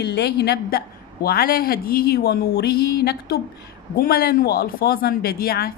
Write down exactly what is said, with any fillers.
الله نبدأ وعلى هديه ونوره نكتب جملا وألفاظا بديعة